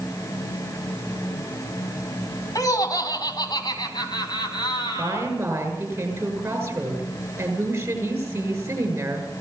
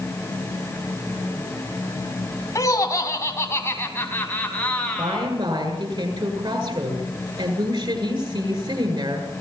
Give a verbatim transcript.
By and by he came to a crossroad, and who should he see sitting there